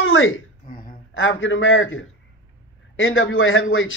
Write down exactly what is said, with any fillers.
only mm-hmm. African Americans. N W A heavyweight